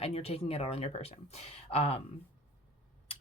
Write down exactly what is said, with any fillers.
and you're taking it out on your person. Um,